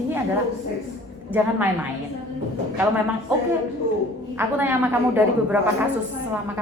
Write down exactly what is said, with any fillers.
Ini adalah jangan main-main. Kalau memang oke, okay, aku tanya sama kamu dari beberapa kasus selama